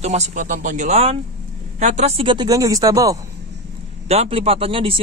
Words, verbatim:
Itu masih kelihatan tonjolan. Headrest tiga-tiganya lagi stabil. Dan pelipatannya di sini